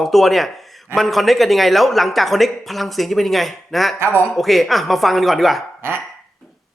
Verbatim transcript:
สองตัวเนี่ยมันคอนเนคกันยังไงแล้วหลังจากคอนเนคพลังเสียงจะเป็นยังไงนะฮะครับผมโอเคอ่ะมาฟังกันก่อนดีกว่าฮะ